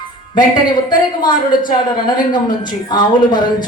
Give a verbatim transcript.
వెంటనే ఉత్తర కుమారుడు వచ్చాడు రణరంగం నుంచి. ఆవులు మరల్చు